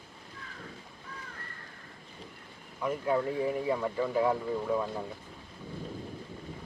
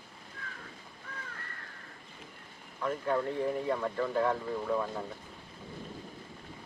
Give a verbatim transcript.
அதுக்கு அப்படியே ஏனையா மற்றவன்ற கால் போய் விட வந்தாங்க.